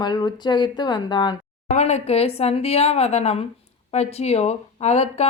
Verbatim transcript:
உச்சரித்து வந்தான். அவனுக்கு சந்தியாவதனம் பற்றியோ அதற்கான